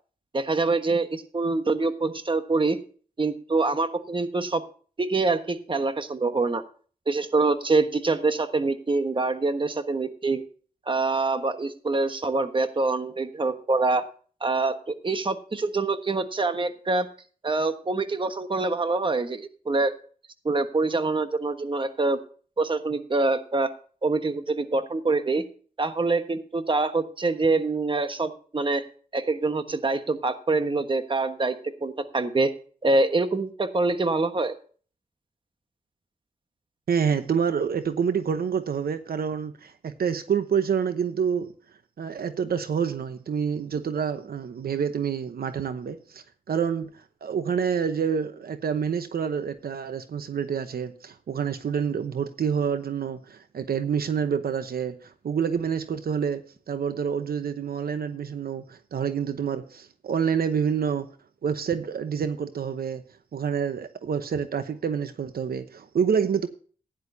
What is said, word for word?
দেখা যাবে যে স্কুল যদিও প্রতিষ্ঠা করি, কিন্তু আমার পক্ষে কিন্তু সব দিকে আর কি খেয়াল রাখা সম্ভব হবে না। বিশেষ করে হচ্ছে টিচারদের সাথে মিটিং, গার্ডিয়ানদের সাথে মিটিং, আহ বা স্কুলের সবার বেতন নির্ধারণ করা। আহ তো এই সব কিছুর জন্য কি হচ্ছে, আমি একটা কমিটি গঠন করলে ভালো হয়, যে স্কুলের স্কুলের পরিচালনার জন্য জন্য একটা প্রশাসনিক আহ, একটা কমিটি যদি গঠন করে দেই, তাহলে কিন্তু তারা হচ্ছে যে উম, আহ, সব মানে এক একজন হচ্ছে দায়িত্ব ভাগ করে নিল, যে কার দায়িত্বে কোনটা থাকবে। আহ, এরকমটা করলে কি ভালো হয়? হ্যাঁ, হ্যাঁ, তোমার একটা কমিটি গঠন করতে হবে, কারণ একটা স্কুল পরিচালনা কিন্তু আহ, এতটা সহজ নয় তুমি যতটা আহ, ভেবে তুমি মাঠে নামবে। কারণ আহ, ওখানে যে একটা ম্যানেজ করার একটা রেসপন্সিবিলিটি আছে, ওখানে স্টুডেন্ট ভর্তি হওয়ার জন্য একটা অ্যাডমিশনের ব্যাপার আছে, ওগুলোকে ম্যানেজ করতে হলে তারপর ধরো ওর যদি তুমি অনলাইন অ্যাডমিশন নাও, তাহলে কিন্তু তোমার অনলাইনে বিভিন্ন ওয়েবসাইট ডিজাইন করতে হবে, ওখানে ওয়েবসাইটের ট্রাফিকটা ম্যানেজ করতে হবে, ওইগুলা কিন্তু